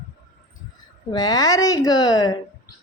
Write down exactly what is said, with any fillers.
Very good.